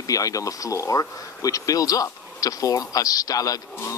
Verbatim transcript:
behind on the floor, which builds up to form a stalagmite.